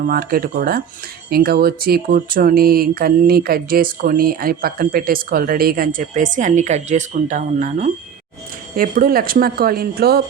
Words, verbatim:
Market కూడా. ఇంకా వచ్చి కూర్చొని ఇంకా అన్నీ కట్ చేసుకొని అని పక్కన పెట్టేసుకోవాలి రెడీగా అని చెప్పేసి అన్నీ కట్ చేసుకుంటా ఉన్నాను. ఎప్పుడు లక్ష్మి అక్క వాళ్ళ ఇంట్లో